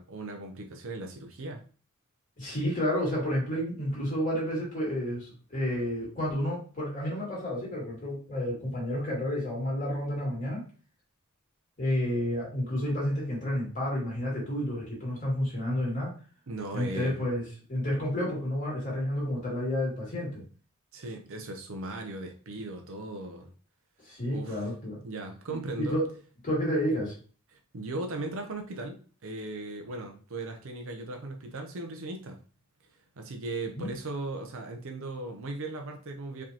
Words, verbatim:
o una complicación en la cirugía. Sí, claro, o sea, por ejemplo, in- incluso varias veces, pues, eh, cuando uno, por- a mí no me ha pasado así, pero por ejemplo, eh, compañeros que han realizado mal la ronda en la mañana, eh, incluso hay pacientes que entran en paro, imagínate tú, y los equipos no están funcionando ni nada. No, Entonces, eh, pues, entonces es complejo porque uno va, está realizando como tal la vida del paciente. sí, eso es sumario, despido, todo. Sí, Uf, claro, claro. ya, ¿Y comprendo. tú, tú a qué te dedicas? Yo también trabajo en hospital. Eh, bueno, tú eras clínica, yo trabajo en hospital, soy nutricionista. Así que por ¿Mm? eso, o sea, entiendo muy bien la parte como bio-